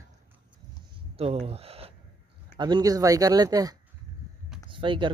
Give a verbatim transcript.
तो अब इनकी सफाई कर लेते हैं। सफाई कर